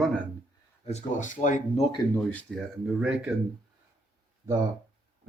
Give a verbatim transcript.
running, it's got a slight knocking noise to it, and we reckon that